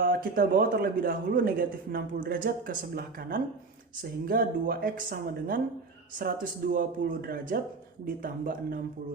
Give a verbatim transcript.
Kita bawa terlebih dahulu negatif enam puluh derajat ke sebelah kanan, sehingga dua X sama dengan seratus dua puluh derajat ditambah enam puluh